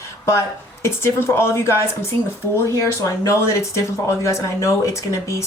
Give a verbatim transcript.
but it's different for all of you guys. I'm seeing the Fool here, so I know that it's different for all of you guys, and I know it's going to be